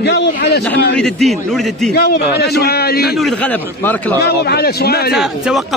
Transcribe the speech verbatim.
جاوب على سؤالي. نحن نريد الدين، نريد الدين. جاوب على سؤالي. لا نريد غلبة. بارك الله. جاوب على سؤالي. متى توقف